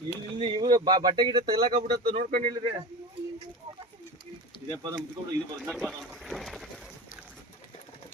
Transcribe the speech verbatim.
ಇಲ್ಲಿ ಇವರು ಬಟ್ಟೆ ಗಿಡ ತೆಗ್ಲಾಕ ಬಿಡತ್ತ ನೋಡ್ಕೊಂಡಿಲ್ರಿ ಇದಪ್ಪ ನಮ್ ಇದು